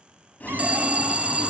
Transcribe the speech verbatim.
(no speech)